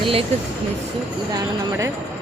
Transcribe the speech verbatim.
ഇതിലേക്ക് വെച്ചു. ഇതാണ് നമ്മുടെ